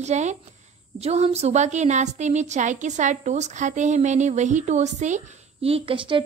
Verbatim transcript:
जाए। जो हम सुबह के नाश्ते में चाय के साथ टोस्ट खाते हैं, मैंने वही टोस्ट से ये कस्टर्ड